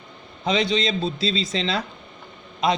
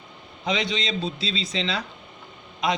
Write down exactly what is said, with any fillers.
હવે જોઈએ બુદ્ધિ વિશેના